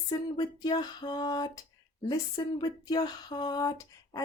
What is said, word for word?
Listen with your heart, listen with your heart.